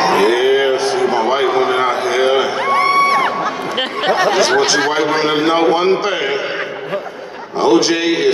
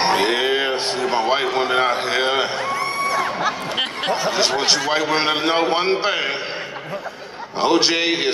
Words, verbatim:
Yeah, see my white women out here. I just want you white women to know one thing. O J is